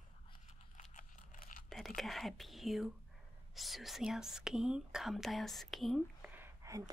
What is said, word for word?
that can help you soothe your skin, calm down your skin, and